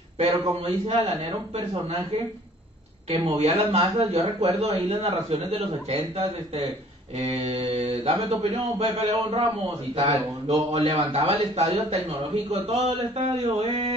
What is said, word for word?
Pero como dice Alan, era un personaje que movía las masas. Yo recuerdo ahí las narraciones de los ochentas, este, eh, dame tu opinión, Pepe León Ramos y tal. O, o levantaba el estadio tecnológico, todo el estadio, eh.